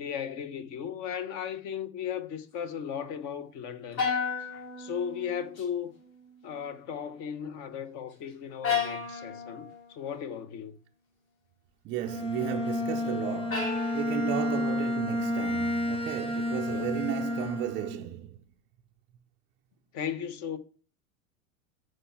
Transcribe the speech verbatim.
agree with you, and I think we have discussed a lot about London. So we have to uh, talk in other topic in our next session. So what about you? Yes, we have discussed a lot. We can talk about it next time. Okay, it was a Yeah. very nice conversation. Thank you so